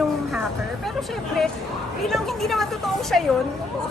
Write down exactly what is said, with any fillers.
yung hacker. Pero syempre, bilang hindi naman totoong siya yun,